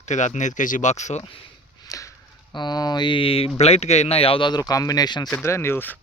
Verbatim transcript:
ಆಗ್ತಿದೆ, ಹದಿನೈದು K G box. ಈ ಬ್ಲೈಟ್ಗೆ ಇನ್ನೂ ಯಾವುದಾದ್ರೂ ಕಾಂಬಿನೇಷನ್ಸ್ ಇದ್ದರೆ ನೀವು